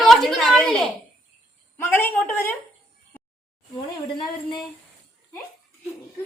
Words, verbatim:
മകളെ ഇങ്ങോട്ട് വരും. മോളെ എവിടുന്നാ വരുന്നേ?